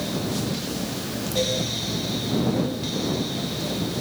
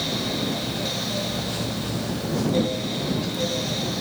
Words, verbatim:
(no speech)